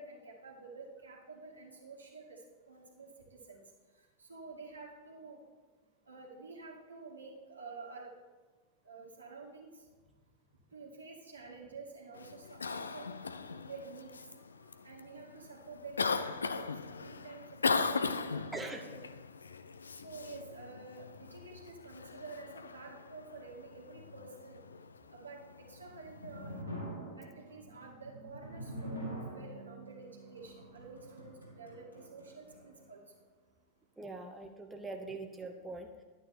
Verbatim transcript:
and capable, capable and social responsible citizens. So they have to, uh, we have to make uh, our uh, surroundings to face challenges and also support them, their needs, and we have to support their needs. Sometimes it's not. So yes, uh, education is considered as a backbone for every every person, uh, but extracurricular activities are the cornerstone of well-rounded education, allowing students to develop the social skills also. Yeah, I totally agree with your point.